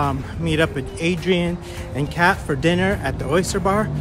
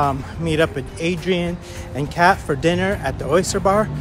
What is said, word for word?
Um, meet up with Adrian and Kat for dinner at the Oyster Bar.